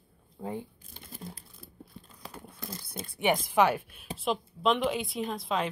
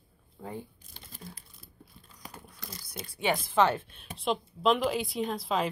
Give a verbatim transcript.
right? Four, five, six. Yes, five. So bundle eighteen has five.